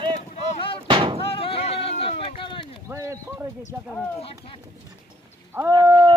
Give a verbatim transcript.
भाई थोड़े के क्या करेंगे।